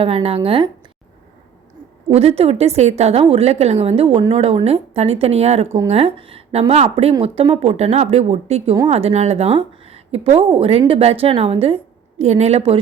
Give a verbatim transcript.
வேண்டாங்க. உதுத்து விட்டு சேர்த்தா தான் உருளைக்கிழங்கு வந்து ஒன்றோட ஒன்று தனித்தனியாக இருக்குங்க. நம்ம அப்படியே மொத்தமாக போட்டோன்னா அப்படியே ஒட்டிக்கும். அதனால தான் இப்போது ரெண்டு பேட்சாக நான் வந்து எண்ணெயில் பொரி